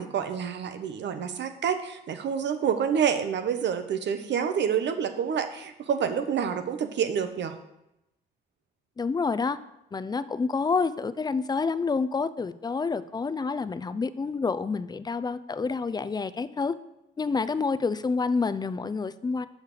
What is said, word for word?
gọi là, lại bị, gọi là, xa cách, lại không giữ mối quan hệ mà bây giờ là từ chối khéo thì đôi lúc là cũng lại không phải lúc nào là cũng thực hiện được nhỉ? Đúng rồi đó, mình á cũng cố giữ cái ranh giới lắm luôn, cố từ chối rồi cố nói là mình hổng biết uống rượu, mình bị đau bao tử, đau dạ dày các thứ. Nhưng mà cái môi trường xung quanh mình rồi mọi người xung quanh